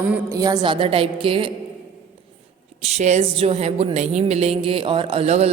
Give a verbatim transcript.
हम यहाँ ज़्यादा टाइप के शेयर्स जो हैं वो नहीं मिलेंगे और अलग अलग